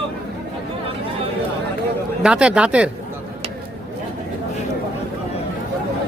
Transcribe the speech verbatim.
দাঁতের দাঁতের